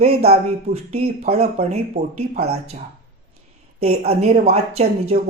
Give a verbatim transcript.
ते दावी पुष्टी फळपणे पोटी फळाच्या. ते अनिर्वाच्य निज